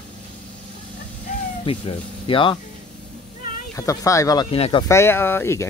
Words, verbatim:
Mit lőtt? Ja? Hát a fáj valakinek a feje, a... igen.